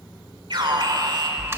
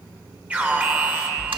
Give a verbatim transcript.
(no speech)